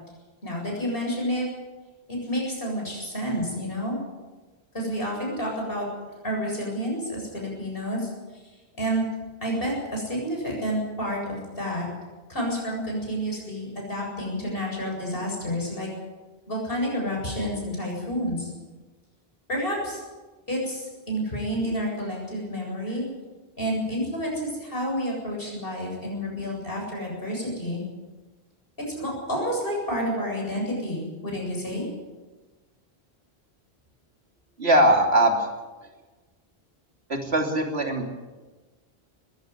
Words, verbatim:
Now that you mention it, it makes so much sense, you know? Because we often talk about our resilience as Filipinos, and I bet a significant part of that comes from continuously adapting to natural disasters like volcanic eruptions and typhoons. Perhaps it's ingrained in our collective memory and influences how we approach life and rebuild after adversity. It's mo- almost like part of our identity, wouldn't you say? Yeah, abs- it feels deeply